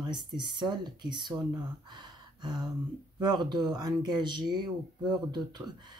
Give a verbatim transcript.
rester seul, qui sont euh, peur d'engager ou peur de,